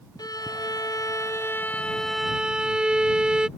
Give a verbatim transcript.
(no speech)